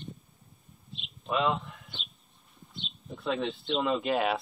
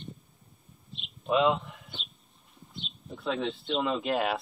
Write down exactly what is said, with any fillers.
Well, looks like there's still no gas.